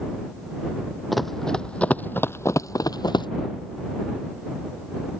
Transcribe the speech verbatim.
(no speech)